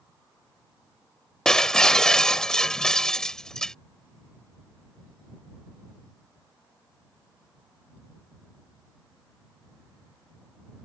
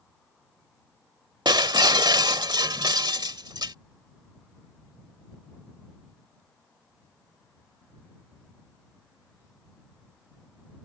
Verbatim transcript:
(no speech)